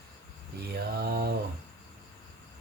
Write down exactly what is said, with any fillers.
Yo.